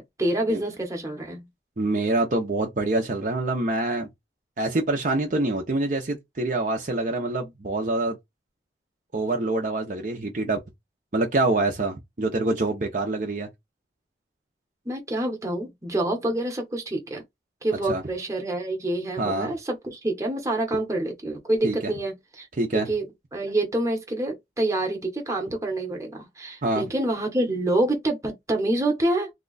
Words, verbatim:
तेरा बिजनेस कैसा चल रहा है? मेरा तो बहुत बढ़िया चल रहा है। मतलब मैं, ऐसी परेशानी तो नहीं होती मुझे जैसी तेरी आवाज़ से लग रहा है। मतलब बहुत ज़्यादा ओवरलोड आवाज़ लग रही है, हीटेड अप। मतलब क्या हुआ ऐसा जो तेरे को जॉब बेकार लग रही है? मैं क्या बताऊं, जॉब वगैरह सब कुछ ठीक है। कि अच्छा। वर्क प्रेशर है, ये है वो है, हाँ। सब कुछ ठीक है, मैं सारा काम कर लेती हूँ, कोई ठीक दिक्कत है। नहीं है। ठीक है। क्योंकि अ, ये तो मैं इसके लिए तैयार ही थी कि काम तो करना ही पड़ेगा। हाँ। लेकिन वहां के लोग इतने बदतमीज होते हैं।